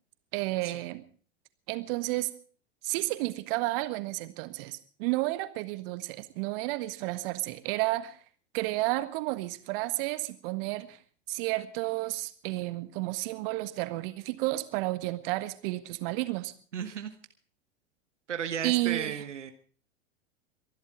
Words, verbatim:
Sí. Eh, entonces, sí significaba algo en ese entonces. No era pedir dulces, no era disfrazarse, era crear como disfraces y poner ciertos em, como símbolos terroríficos para ahuyentar espíritus malignos. Ujú. Pero ya Y este,